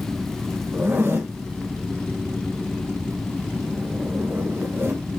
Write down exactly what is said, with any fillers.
(no speech)